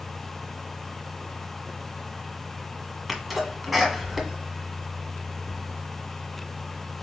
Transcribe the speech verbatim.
(no speech)